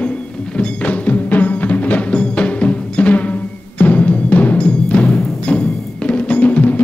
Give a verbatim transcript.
(no speech)